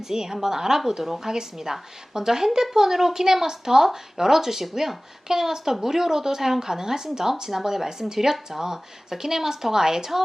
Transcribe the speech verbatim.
한번 알아보도록 하겠습니다. 먼저 핸드폰으로 키네마스터 열어주시고요. 키네마스터 무료로도 사용 가능하신 점 지난번에 말씀드렸죠. 그래서 키네마스터가 아예 처음